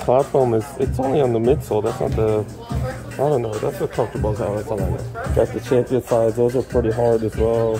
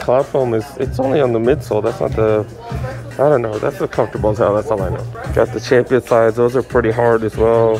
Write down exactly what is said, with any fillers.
Cloud foam is, it's only on the midsole. That's not the, I don't know. That's a comfortable as hell. That's all I know. Got the champion sides. Those are pretty hard as well.